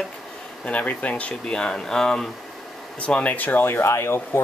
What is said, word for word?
then everything should be on. Um, just want to make sure all your I O ports